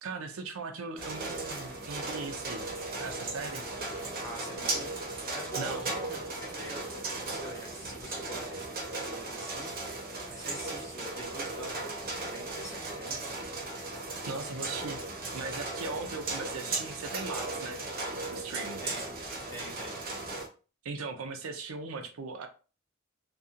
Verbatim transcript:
Cara, se eu te falar que eu, eu não enviei esse, essa série? Ah, sim. É bom, não. Nossa, eu vou assistir. Mas é porque ontem eu comecei a assistir. Você tem Max, né? Streaming. Tem, tem, tem. Então, eu comecei a assistir uma, tipo,